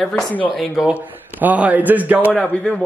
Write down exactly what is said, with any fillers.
every single angle. Oh, it's just going up. We've been